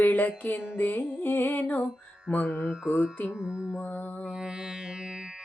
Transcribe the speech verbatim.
ಬೆಳಕೆಂದೇನು Mankutimma.